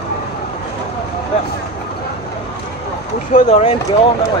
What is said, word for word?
Ui, chơi rồi em kéo nó ngoài.